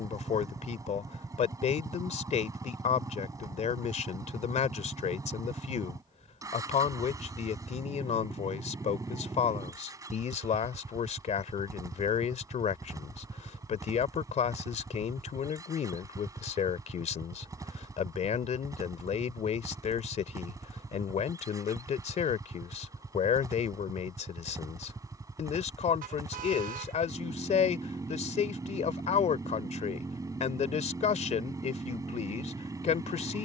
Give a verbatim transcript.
before the people, but bade them state the object of their mission to the magistrates and the few, upon which the Athenian envoy spoke as follows. These last were scattered in various directions, but the upper classes came to an agreement with the Syracusans, abandoned and laid waste their city, and went and lived at Syracuse, where they were made citizens. In this conference is, as you say, the safety of our country, and the discussion, if you please, can proceed